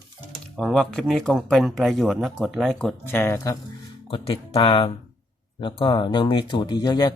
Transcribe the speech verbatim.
หวังว่าคลิปนี้คงเป็นประโยชน์นะกดไลค์กดแชร์ครับกดติดตามแล้วก็ยังมีสูตรอีกเยอะแยะ